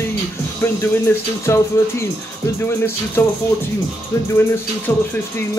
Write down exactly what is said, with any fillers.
Been doing this since I was thirteen. Been doing this since I was fourteen. Been doing this since I was fifteen.